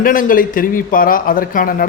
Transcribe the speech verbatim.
கண்டனங்களை தெரிவிப்பாரா? அதற்கான